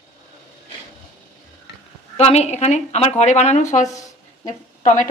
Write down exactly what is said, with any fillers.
তো আমি এখানে আমার ঘরে বানানো সস টমেটো